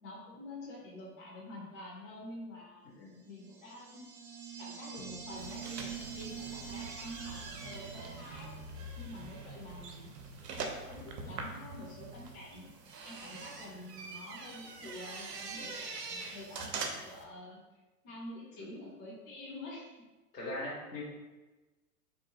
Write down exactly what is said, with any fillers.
nó cũng ơ, chưa thể lột tả được hoàn toàn đâu, nhưng mà mình cũng đã cảm giác được một phần đấy, bây giờ trong tim nó rất là căng thẳng, ờ, sợ hãi. Nhưng mà nếu vậy là cũng có một số tâm trạng, em cảm giác là nó hơi bị thừa người người ta gọi của nam nữ chính ở cuối phim ấy. Thật ra nhá, nhưng